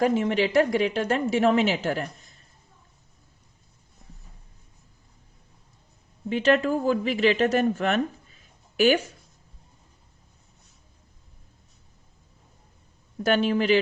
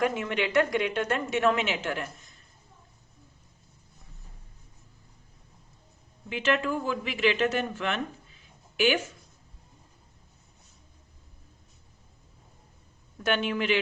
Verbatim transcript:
का numerator greater than denominator है। Beta two would be greater than one if the numerator